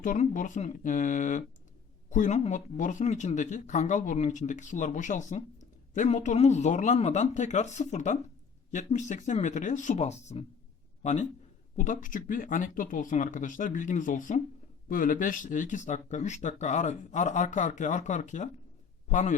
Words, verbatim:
motorun borusunun e, kuyunun borusunun içindeki, kangal borunun içindeki sular boşalsın ve motorumuz zorlanmadan tekrar sıfırdan yetmiş seksen metreye su bassın. Hani bu da küçük bir anekdot olsun arkadaşlar, bilginiz olsun. Böyle beş iki dakika üç dakika ar, ar, arka arkaya arka arkaya panoya